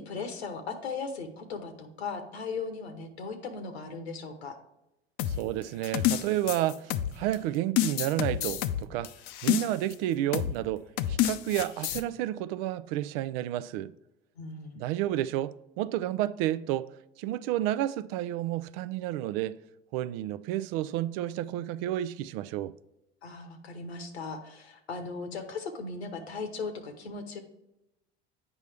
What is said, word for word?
プレッシャーを与えやすい言葉とか対応にはね、どういったものがあるんでしょうか？そうですね。例えば、早く元気にならないととか、みんなはできているよなど、比較や焦らせる言葉はプレッシャーになります。うん、大丈夫でしょ、もっと頑張ってと気持ちを流す対応も負担になるので、本人のペースを尊重した声かけを意識しましょう。ああ、わかりました。あの、じゃあ家族みんなが体調とか気持ち